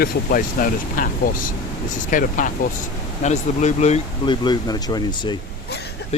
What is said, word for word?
Beautiful place known as Paphos. This is Cape of Paphos. That is the blue, blue, blue, blue Mediterranean Sea.